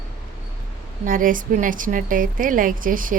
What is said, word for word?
నా రెసిపీ నచ్చినట్టయితే లైక్ చేసి